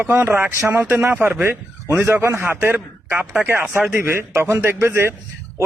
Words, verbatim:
যখন রাগ সামালতে না পারবে, উনি যখন হাতের কাপটাকে আছাড় দিবে, তখন দেখবে যে